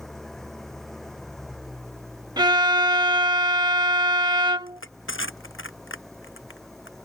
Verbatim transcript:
(no speech)